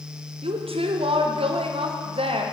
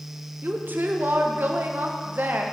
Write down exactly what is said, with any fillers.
You two are going up there.